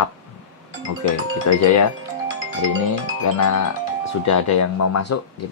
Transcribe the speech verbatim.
Oke, gitu aja ya hari ini, karena sudah ada yang mau masuk.